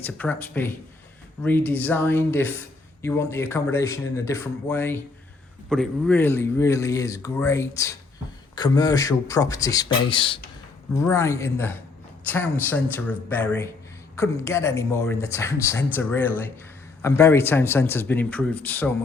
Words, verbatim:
to perhaps be redesigned if you want the accommodation in a different way, but it really, really is great commercial property space right in the town centre of Bury. Couldn't get any more in the town centre really, and Bury town centre has been improved so much.